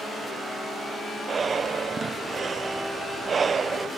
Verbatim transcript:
(no speech)